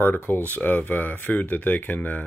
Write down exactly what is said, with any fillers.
particles of uh, food that they can uh,